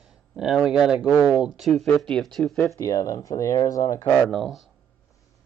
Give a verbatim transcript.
Now we got a gold two fifty of two fifty of him for the Arizona Cardinals.